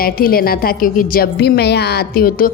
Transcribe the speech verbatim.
बैठी लेना था, क्योंकि जब भी मैं यहाँ आती हूँ तो